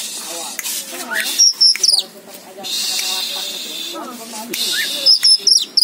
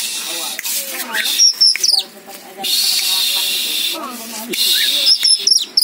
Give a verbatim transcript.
Awal. Kita harus agak